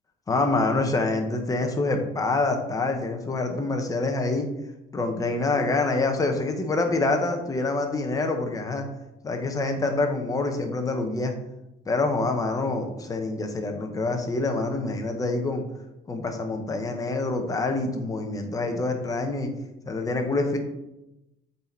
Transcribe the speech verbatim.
Ah, mano, esa gente tiene sus espadas, tal, tiene sus artes marciales ahí, ronca y nada gana, ya, o sea, yo sé que si fuera pirata tuviera más dinero, porque, ajá, sabes que esa gente anda con oro y siempre anda luquía, pero, joder, mano, ese ninja sería lo que va a decirle, mano, imagínate ahí con, con pasamontaña negro, tal, y tus movimientos ahí todos extraños, y, o sea, te tiene culo